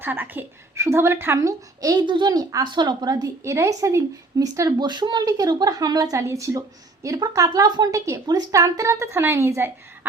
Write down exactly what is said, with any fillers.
আস্থা রাখে। সুধা বলে, ঠাম্মি এই দুজনই আসল অপরাধী, এরাই সেদিন মিস্টার বসু মল্লিকের উপর হামলা চালিয়েছিল। এরপর কাতলা ফোনটিকে পুলিশ টানতে টানতে থানায় নিয়ে যায়।